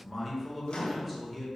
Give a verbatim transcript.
mindful of the counsel he had